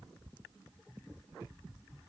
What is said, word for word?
(no speech)